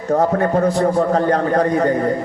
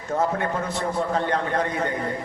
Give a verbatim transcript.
तो अपने पड़ोसियों का कल्याण कर ही देंगे।